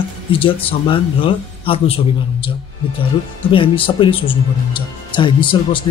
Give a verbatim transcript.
इज्जत सम्मान र आत्मस्वाभिमान हुन्छ। मित्रहरू, तपाईँ हामी सबैले सोच्नुपर्ने हुन्छ। चाहे निश्चल बस्ने